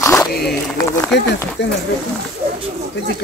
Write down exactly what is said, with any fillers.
Los boquetes están en